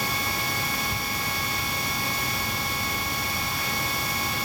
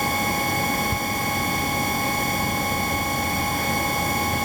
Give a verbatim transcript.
(no speech)